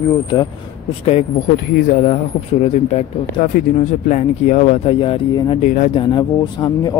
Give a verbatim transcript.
होता है उसका एक बहुत ही ज़्यादा खूबसूरत इम्पैक्ट होता है। काफ़ी दिनों से प्लान किया हुआ था यार ये ना डेरा जाना है, वो सामने